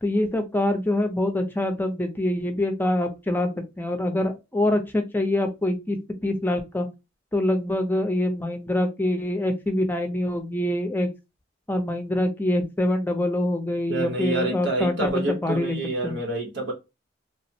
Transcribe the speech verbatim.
तो ये सब कार जो है बहुत अच्छा दम देती है, ये भी कार आप चला सकते हैं। और अगर और अच्छा चाहिए आपको इक्कीस से तीस लाख का, तो लगभग ये महिंद्रा की एक्स वी नाइन ही होगी, एक्स, और महिंद्रा की एक्स सेवन डबल ओ हो गई, यार या नहीं यार, फिर इतना इतना टाटा की बजट तो सफारी ले नहीं है सकते यार हैं। मेरा, इतना